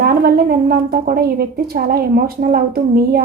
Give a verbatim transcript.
దానివల్ల నిన్నంతా కూడా ఈ వ్యక్తి చాలా ఎమోషనల్ అవుతూ మీ